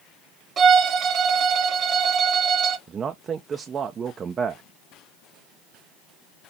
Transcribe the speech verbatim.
I do not think this lot will come back.